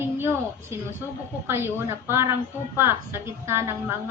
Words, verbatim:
Inyo, sinusubo ko kayo na parang tupa sa gitna ng mga